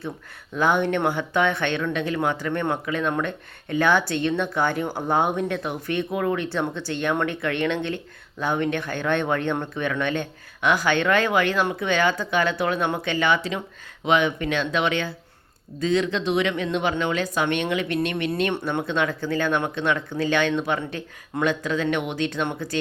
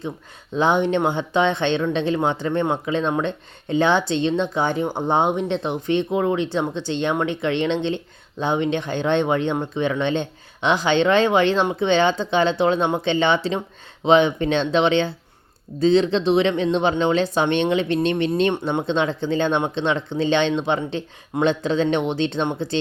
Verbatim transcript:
അള്ളാഹുവിൻ്റെ മഹത്തായ ഖൈറുണ്ടെങ്കിൽ മാത്രമേ മക്കളെ നമ്മുടെ എല്ലാ ചെയ്യുന്ന കാര്യവും അള്ളാഹുവിൻ്റെ തൗഫീഖോട് കൂടിയിട്ട് നമുക്ക് ചെയ്യാൻ വേണ്ടി കഴിയണമെങ്കിൽ അള്ളാഹുവിൻ്റെ ഹൈറായ വഴി നമുക്ക് വരണം അല്ലേ. ആ ഹൈറായ വഴി നമുക്ക് വരാത്ത കാലത്തോളം നമുക്ക് എല്ലാത്തിനും പിന്നെ എന്താ പറയുക ദീർഘദൂരം എന്ന് പറഞ്ഞ പോലെ സമയങ്ങൾ പിന്നെയും പിന്നെയും നമുക്ക് നടക്കുന്നില്ല നമുക്ക് നടക്കുന്നില്ല എന്ന് പറഞ്ഞിട്ട് നമ്മൾ എത്ര തന്നെ ഓതിയിട്ട് നമുക്ക്